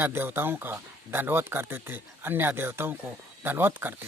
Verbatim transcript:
देवताओं का दंडवत करते थे, अन्य देवताओं को दंडवत करते थे।